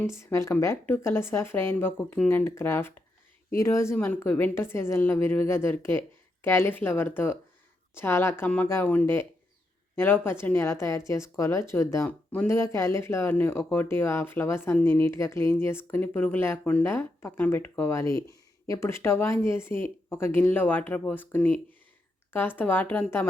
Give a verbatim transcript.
Friends, welcome back to colours of rainbow cooking and craft. ఈరోజు మనకు winter సీజన్లో విరివిగా దొరికే క్యాలీఫ్లవర్తో చాలా కమ్మగా ఉండే నిలవ పచ్చడిని ఎలా తయారు చేసుకోవాలో చూద్దాం. ముందుగా క్యాలీఫ్లవర్ని ఒక్కోటి ఆ ఫ్లవర్స్ అన్ని నీట్గా క్లీన్ చేసుకుని పురుగు లేకుండా పక్కన పెట్టుకోవాలి. ఇప్పుడు స్టవ్ ఆన్ చేసి ఒక గిన్నెలో వాటర్ పోసుకుని కాస్త వాటర్ అంతా